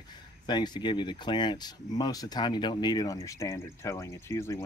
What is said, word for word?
things to give you the clearance. Most of the time you don't need it on your standard towing. It's usually when